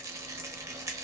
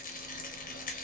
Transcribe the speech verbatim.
(no speech)